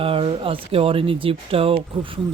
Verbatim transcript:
আর আজকে অরেঞ্জ জিপটাও খুব সুন্দর।